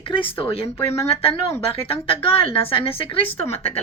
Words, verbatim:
Kristo? Yan po yung mga tanong. Bakit ang tagal? Nasaan na si Kristo? Matagal